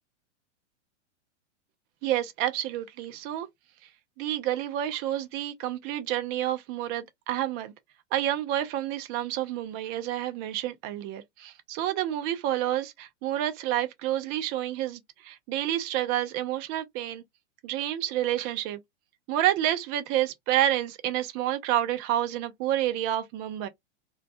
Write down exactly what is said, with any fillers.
Yes, absolutely. So, the Gully Boy shows the complete journey of Murad Ahmed, a young boy from the slums of Mumbai, as I have mentioned earlier. So, the movie follows Murad's life closely, showing his daily struggles, emotional pain, dreams, relationship. Murad lives with his parents in a small crowded house in a poor area of Mumbai.